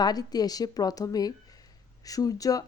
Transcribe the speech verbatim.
বাড়িতে এসে প্রথমে সূর্য